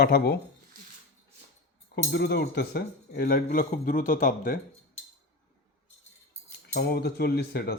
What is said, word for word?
পাঠাবো। খুব দ্রুত উঠতেছে, এই লাইটগুলো খুব দ্রুত তাপ দেয়, সম্ভবত চল্লিশ সেট আছে।